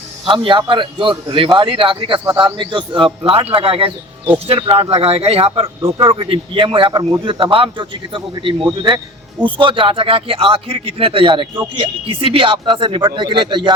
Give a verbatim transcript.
हम यहाँ पर जो रेवाड़ी नागरिक अस्पताल में जो प्लांट लगाया गया, ऑक्सीजन प्लांट लगाया गया, यहाँ पर डॉक्टरों की टीम, पीएमओ यहाँ पर मौजूद है, तमाम जो चिकित्सकों की टीम मौजूद है, उसको जांचा गया कि आखिर कितने तैयार है, क्योंकि किसी भी आपदा से निपटने के लिए तैयार